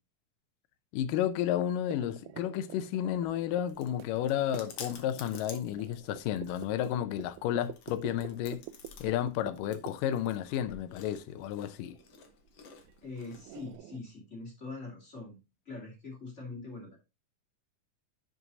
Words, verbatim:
Y creo que era uno de los, creo que este cine no era como que ahora compras online y eliges tu asiento, no era como que las colas propiamente eran para poder coger un buen asiento, me parece, o algo así. Eh, sí, sí, sí, tienes toda la razón. Claro, es que justamente, bueno,